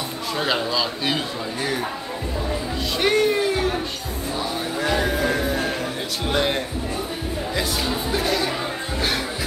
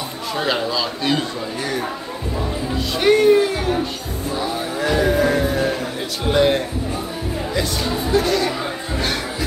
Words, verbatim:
Sure got it all. He was like, yeah. Sheesh. Oh, yeah. It's lit. It's lit.